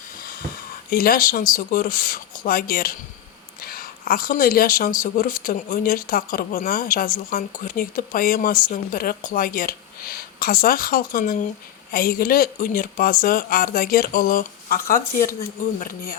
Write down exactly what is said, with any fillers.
Ілияс Жансүгіров құлагер. Ақын Ілияс Жансүгіровтың өнер тақырыбына жазылған көрнекті поэмасының бірі құлагер. Қазақ халқының әйгілі өнерпазы, ардагер ұлы Ақан серінің өміріне